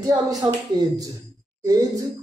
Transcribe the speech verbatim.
এতিয়া আমি চাম এজ এজ